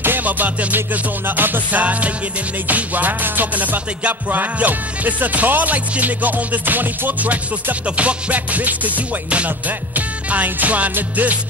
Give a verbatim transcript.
Damn about them niggas on the other side, laying in they G-Rock, talking about they got pride. Yo, it's a tall, light-skinned nigga on this twenty-four track, so step the fuck back, bitch, cause you ain't none of that. I ain't trying to diss,